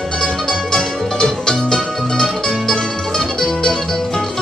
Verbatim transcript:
(no speech)